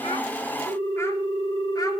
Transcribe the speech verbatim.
(no speech)